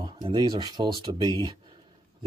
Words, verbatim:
And these are supposed to be